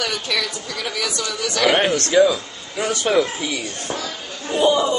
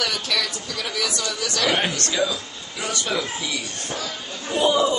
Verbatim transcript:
Play with carrots if you're gonna be a soy loser. Alright, let's go. No, let's play with peas. Whoa!